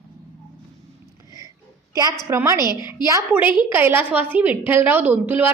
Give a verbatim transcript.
त्याचप्रमाणे यापुढेही कैलासवासी विठ्ठलराव दोनतुलवार